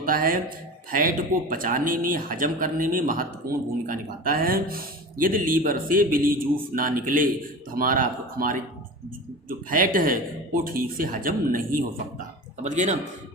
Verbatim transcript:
होता है, फैट को पचाने में, हजम करने में महत्वपूर्ण भूमिका निभाता है। यदि लीवर से बिलीजूस ना निकले तो हमारा हमारे जो फैट है वो ठीक से हजम नहीं हो सकता। समझ गए ना।